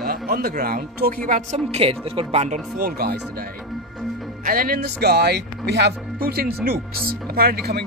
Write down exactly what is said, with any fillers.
on the ground talking about some kid that got banned on Fall Guys today. And then in the sky, we have Putin's nukes, apparently coming